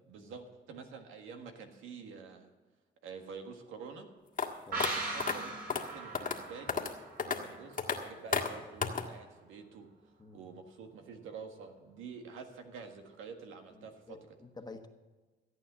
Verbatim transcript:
بالظبط مثلا ايام ما كان في فيروس كورونا بيته ومبسوط، مفيش دراسه، دي عايز ترجع الذكريات اللي عملتها في الفتره دي. انت بقيت